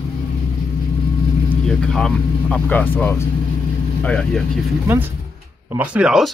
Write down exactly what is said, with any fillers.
Hier kam Abgas raus. Ah ja, hier, hier fühlt man es. Dann machst du wieder aus.